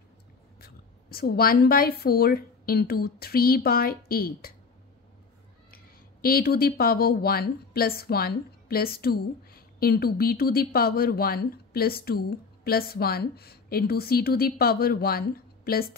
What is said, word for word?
So one by four into three by eight. A to the power one plus one plus two into B to the power one plus two plus one into C to the power one plus